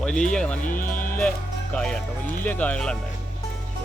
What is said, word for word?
വലിയ നല്ല കായ കേട്ടോ, വലിയ കായകളുണ്ടായിരുന്നു.